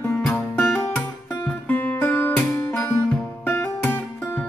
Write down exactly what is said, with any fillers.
(no speech)